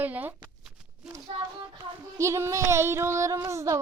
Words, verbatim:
Böyle. yirmi eurolarımız da var.